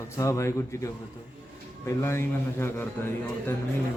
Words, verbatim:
ਸਾਹਿਬ ਵਾਹਿਗੁਰੂ ਜੀ ਕਾ ਖਾਲਸਾ। ਪਹਿਲਾਂ ਹੀ ਮੈਂ ਨਸ਼ਾ ਕਰਦਾ ਜੀ, ਹੁਣ ਤਿੰਨ ਮਹੀਨੇ